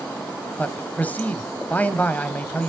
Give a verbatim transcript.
But proceed. By and by I may tell you